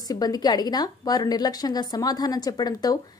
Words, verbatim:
సిబ్బందికి అడిగినా వారు నిర్లక్ష్యంగా సమాధానం చెప్పడంతో